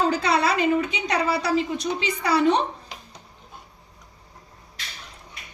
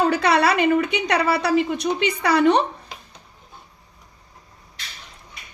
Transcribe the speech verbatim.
ఉడకాలా, నేను ఉడికిన తర్వాత మీకు చూపిస్తాను.